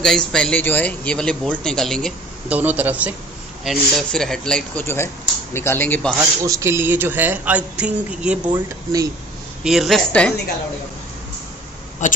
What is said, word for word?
Guys पहले जो है ये वाले बोल्ट निकालेंगे दोनों तरफ से एंड फिर हेडलाइट को जो है निकालेंगे बाहर। उसके लिए जो है आई थिंक ये बोल्ट नहीं, ये रिफ्ट है।